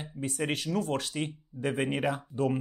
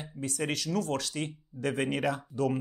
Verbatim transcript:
biserici nu vor ști de venirea Domnului.